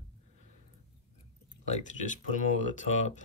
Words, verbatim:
I like to just put them over the top.